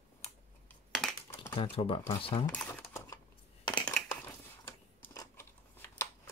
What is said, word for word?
Kita coba pasang.